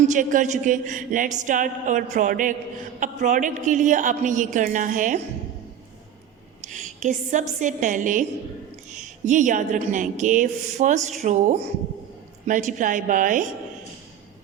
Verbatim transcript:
Check कर चुके। Let's start our product. अब प्रोडक्ट के लिए आपने ये करना है कि सबसे पहले ये याद रखना है कि फर्स्ट रो मल्टीप्लाई बाय